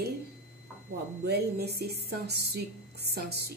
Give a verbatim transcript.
Ou boire mais c'est sans sucre, sans sucre.